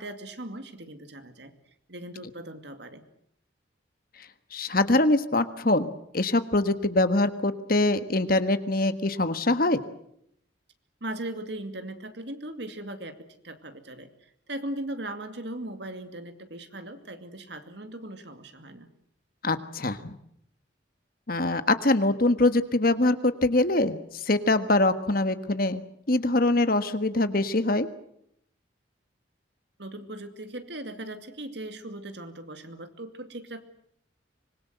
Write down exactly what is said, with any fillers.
দেওয়ার যে সময় সেটা কিন্তু জানা যায়। এটা কিন্তু জি। উৎপাদনটাও বাড়ে। সাধারণ স্মার্টফোন এসব প্রযুক্তি ব্যবহার করতে ইন্টারনেট নিয়ে কি সমস্যা হয়? মাঝারি গতির ইন্টারনেট থাকলে কিন্তু বেশিরভাগ অ্যাপই ঠিকঠাকভাবে চলে। তো এখন কিন্তু গ্রামাঞ্চলেও মোবাইল ইন্টারনেটটা বেশ ভালো। তাই কিন্তু সাধারণত কোনো সমস্যা হয় না। আচ্ছা। আ আচ্ছা, নতুন প্রযুক্তি ব্যবহার করতে গেলে সেটআপ বা রক্ষণাবেক্ষণে কি ধরনের অসুবিধা বেশি হয়? নতুন প্রযুক্তির ক্ষেত্রে দেখা যাচ্ছে কি যে শুরুতে যন্ত্র বসানো বা তথ্য ঠিক রাখা